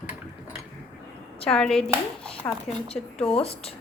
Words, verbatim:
চা রেডি, সাথে হচ্ছে টোস্ট,